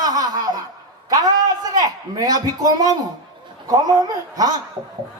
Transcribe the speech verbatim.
हाँ हाँ हाँ कहाँ से? मैं अभी कोमा में। कोमा में? हाँ